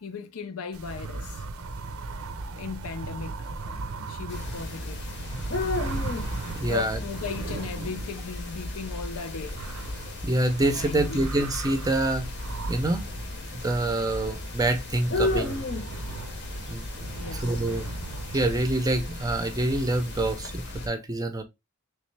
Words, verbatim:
he will killed by virus in pandemic. She will positive. Yeah, Doctors are each and everything is sleeping all the day. yeah. They say And that you can see the, you know, the bad thing coming. yes, So yeah, really like uh, I really love dogs for that reason.